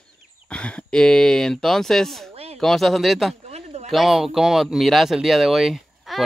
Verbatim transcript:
Eh, entonces, ¿cómo estás, Sandrita? ¿Cómo, cómo miras el día de hoy?